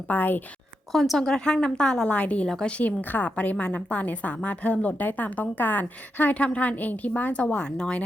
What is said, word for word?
ไปคนจนกระทั่งน้ำตาลละลายดีแล้วก็ชิมค่ะปริมาณน้ำตาลเนี่ยสามารถเพิ่มลดได้ตามต้องการหากทำทานเองที่บ้านจะหวานน้อย